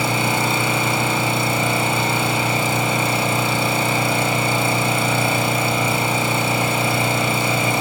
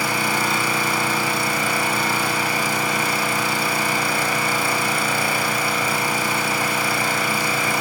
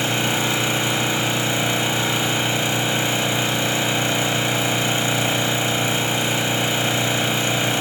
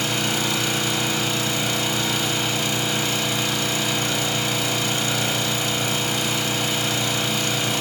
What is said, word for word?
(no speech)